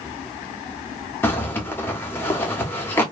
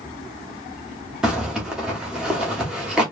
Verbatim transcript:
(no speech)